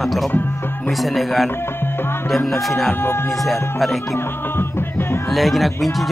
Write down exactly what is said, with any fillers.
trop muy Sénégal dem na final mook Niger par équipe léegi nag buñ ci